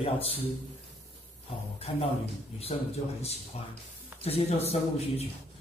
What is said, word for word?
要吃，好，我看到女女生我就很喜欢，这些就是生物需求。